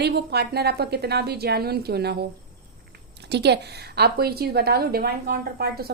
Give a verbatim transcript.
वो पार्टनर आपका कितना भी जेन्युइन क्यों ना हो, ठीक है। आपको एक चीज बता दूं, डिवाइन काउंटर पार्ट तो